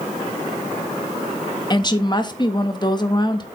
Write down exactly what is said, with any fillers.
And she must be one of those around.